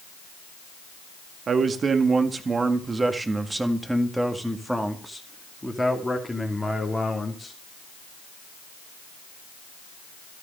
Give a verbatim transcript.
I was then once more in possession of some ten thousand francs, without reckoning my allowance.